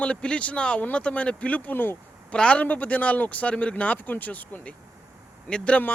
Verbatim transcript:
మిమ్మల్ని పిలిచిన ఆ ఉన్నతమైన పిలుపును ప్రారంభపు దినాలను ఒకసారి మీరు జ్ఞాపకం చేసుకోండి. నిద్ర